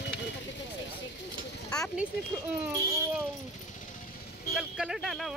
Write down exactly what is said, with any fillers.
आपने इसमें वो कल, कलर डाला हुआ